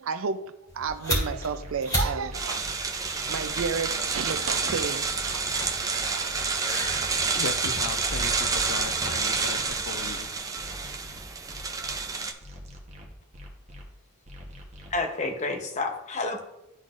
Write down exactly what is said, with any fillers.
I hope I've made myself clear, and my dearest Miss Queen. Yes, you have. Thank you for clarifying. Okay, great stuff. Hello.